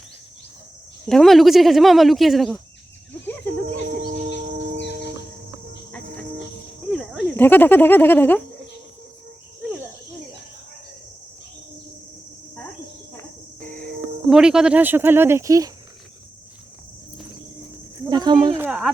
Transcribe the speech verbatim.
দেখো মা লুকোচুরি খেলছে, মা মা লুকিয়েছে দেখো, দেখো দেখো দেখো দেখো দেখো বড়ি কতটা শুকালো দেখি, দেখাও মা।